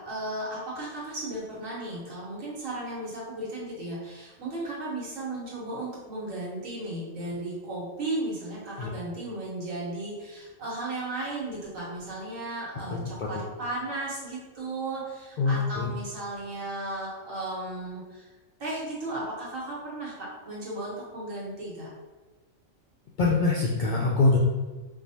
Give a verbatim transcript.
eee, apakah Kakak sudah pernah nih, kalau mungkin saran yang bisa aku berikan gitu ya, mungkin Kakak bisa mencoba untuk mengganti nih, dari kopi misalnya Kakak Iya. ganti menjadi, eee, hal yang lain gitu, Kak. Misalnya, eee, Waduh, apa coklat tuh? panas gitu, atau Oke. misalnya, mmm, teh gitu, apakah Kakak pernah, Kak, mencoba untuk mengganti, Kak? Pernah sih, Kak, aku udah